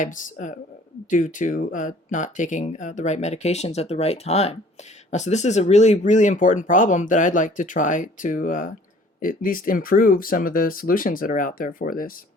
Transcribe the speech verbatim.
lives uh, due to uh, not taking uh, the right medications at the right time. Uh, so this is a really, really important problem that I'd like to try to uh, at least improve some of the solutions that are out there for this.